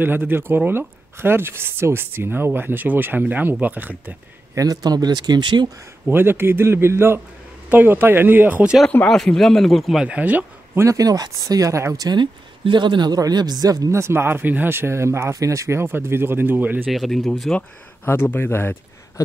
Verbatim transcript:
هذا ديال كورولا خارج في ستة وستين، ها هو حنا شوفوا شحال من عام وباقي خدام، يعني الطوموبيلات كيمشيو. وهذا كيدل بلا طويوطا، يعني اخوتي راكم عارفين بلا ما نقول لكم هذه الحاجه. وهنا كاينه واحد السياره عاوتاني اللي غادي نهضروا عليها بزاف الناس ما عارفينهاش ما عارفينهاش فيها، وفي هذا الفيديو غادي ندويو عليها، غادي ندوزوها. هاد البيضه هذه